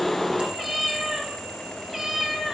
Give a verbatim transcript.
(no speech)